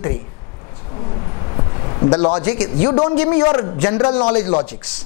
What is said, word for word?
The logic, you don't give me your general knowledge logics.